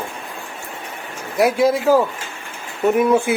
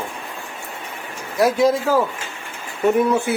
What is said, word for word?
Kay Jericho, kunin mo si